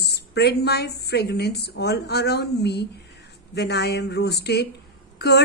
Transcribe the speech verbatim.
spread my fragrance all around me when I am roasted. Curd